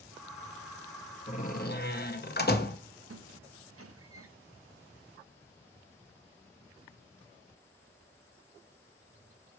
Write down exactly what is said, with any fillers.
(no speech)